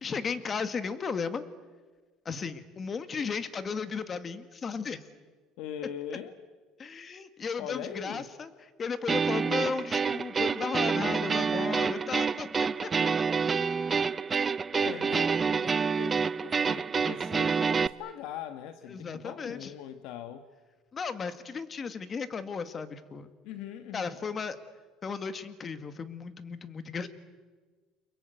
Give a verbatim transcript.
cheguei em casa sem nenhum problema. Assim, um monte de gente pagando bebida pra mim, sabe? É. E eu bebendo de graça. E depois eu falo, não, desculpa, não dá nada, não dá nada, tá? Pagar, né? Você exatamente. E tal. Não, mas foi divertido, assim, ninguém reclamou, sabe? Tipo, uhum, uhum. Cara, foi uma, foi uma noite incrível, foi muito, muito, muito engraçado.